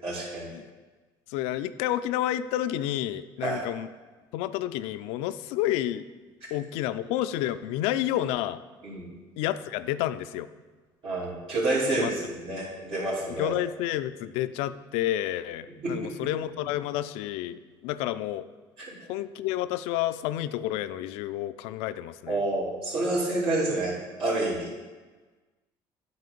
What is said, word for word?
確かに。そうや、一回沖縄行った時に、なんかもうは泊まった時に、ものすごい大きな、もう本州では見ないようない。うん。やつが出たんですよ。あー、巨大生ま、物ね、出ます巨大ね。生物出ちゃって、なんかもうそれもトラウマだし、だからもう、本気で私は寒いところへの移住を考えてますね。おー、それは正解ですね。ある意味。